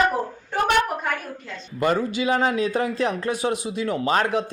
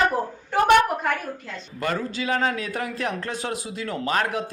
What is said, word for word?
ટોબા પોખારી ઉઠ્યા છે. ભરૂચ જિલ્લાના નેત્રંગથી અંકલેશ્વર સુધીનો માર્ગ